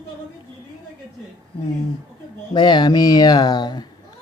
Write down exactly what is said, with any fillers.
ভাইয়া আমি